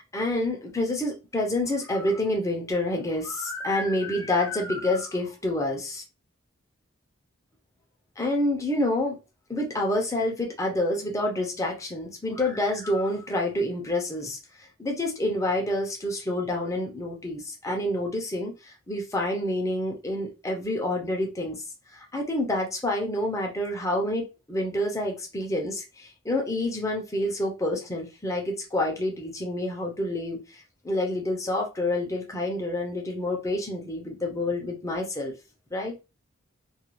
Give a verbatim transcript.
And presence is, presence is everything in winter, I guess. And maybe that's the biggest gift to us. And you know, with ourselves, with others, without distractions, winter does don't try to impress us. They just invite us to slow down and notice. And in noticing, we find meaning in every ordinary things. I think that's why no matter how many winters I experience, you know, each one feels so personal. Like it's quietly teaching me how to live like little softer, a little kinder, and little more patiently with the world, with myself, right?